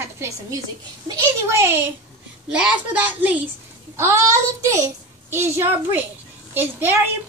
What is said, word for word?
I have to play some music. But anyway, last but not least, all of this is your bridge. It's very important.